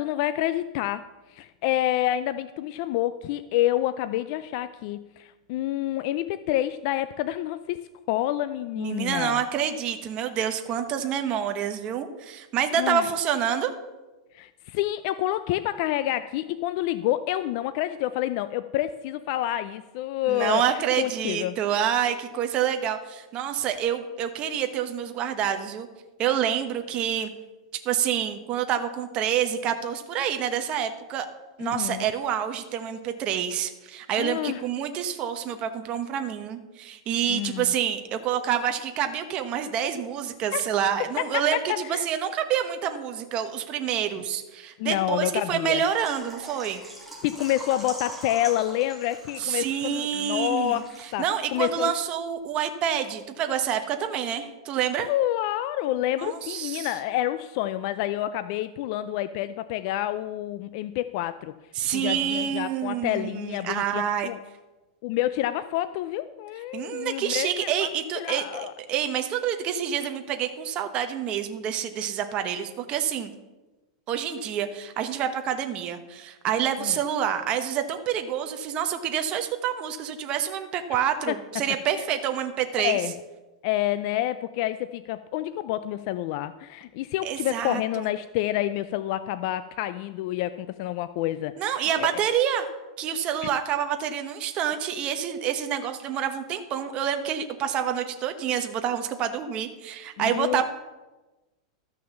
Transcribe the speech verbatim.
Tu não vai acreditar. É, ainda bem que tu me chamou, que eu acabei de achar aqui um M P três da época da nossa escola, Menina, não menina. acredito. Meu Deus, quantas memórias, viu? Mas ainda tava Ai. funcionando? Sim, eu coloquei pra carregar aqui e quando ligou, eu não acreditei. Eu falei, não, eu preciso falar isso Não contigo. acredito. Ai, que coisa legal. Nossa, eu, eu queria ter os meus guardados, viu? Eu lembro que, tipo assim, quando eu tava com treze, quatorze, por aí, né, dessa época, nossa, Hum. era o auge ter um M P três. Aí eu lembro que com Ah, muito esforço meu pai comprou um pra mim. E, tipo hum. assim, eu colocava, acho que cabia o quê? Umas dez músicas, sei lá. Não- Eu lembro que, tipo assim, eu não cabia muita música, os primeiros. Não, não Depois que foi cabia. melhorando, não foi? Que começou a botar tela, lembra que começou. Sim! Nossa, Não, e quando começou. lançou o o iPad, tu pegou essa época também, né? Tu lembra? Claro, lembro sim, menina, Nossa! era um sonho, mas aí eu acabei pulando o iPad pra pegar o M P quatro, que já vinha já com a Sim! telinha bonitinha. Ai, O, o meu tirava foto, viu? Hum, Hum, que o meu chique. Ei, e negócio tu, ei, tirava. ei, mas tu acredita que esses dias eu me peguei com saudade mesmo desse- desses aparelhos? Porque assim, hoje em dia, a gente vai pra academia, aí leva o Hum. celular, aí às vezes é tão perigoso, eu fiz, nossa, eu queria só escutar música, se eu tivesse um M P quatro, seria perfeito, ou um M P três. É, é, né? Porque aí você fica, onde que eu boto meu celular? E se eu estiver Exato. correndo na esteira e meu celular acabar caindo e acontecendo alguma coisa? Não, e a É, bateria, que o celular acaba a bateria num instante, e esses, esses negócios demoravam um tempão. Eu lembro que eu passava a noite todinha, eu botava música pra dormir, aí eu botava, no,